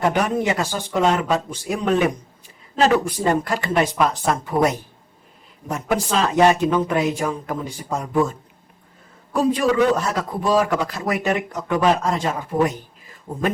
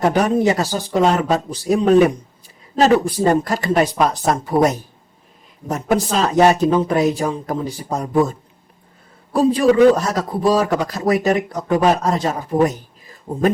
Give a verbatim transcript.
kadon ya kasos kolar bat us em melem nado usnam khat khandai spa san phuai ban pensa ya kinong trai jong ka municipal board kumju ro ha ka khubor ka bakhat wai tarik Oktober arajar phuai